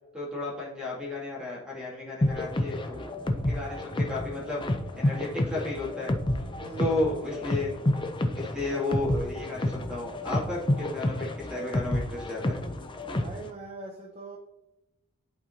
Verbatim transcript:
तो थोड़ा पंजाबी गाने हरियाणवी गाने लगा दिए, तो उनके गाने सुन के काफ़ी मतलब एनर्जेटिक सा फील होता है, तो इसलिए इसलिए वो ये गाने सुनता हूँ। आपका किस गानों पे किस टाइप के गानों में इंटरेस्ट है?